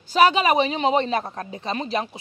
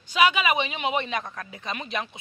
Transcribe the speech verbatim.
Sagala wenyo mabo inaka kadeka mujja